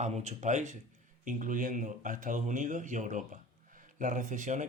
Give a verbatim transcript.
a muchos países, incluyendo a Estados Unidos y Europa. La recesión